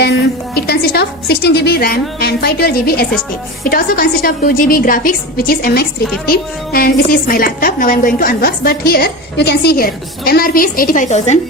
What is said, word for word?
And it consists of sixteen G B RAM and five twelve G B S S D. It also consists of two G B graphics, which is M X three fifty. And this is my laptop. Now I'm going to unbox. But here you can see here M R P is eighty-five thousand.